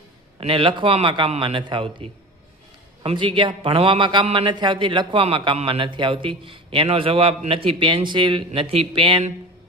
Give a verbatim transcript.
અને લખવામાં કામમાં નથી આવતી. સમજી ગયા? ભણવામાં કામમાં નથી આવતી, લખવામાં કામમાં નથી આવતી. એનો જવાબ નથી પેન્સિલ, નથી પેન,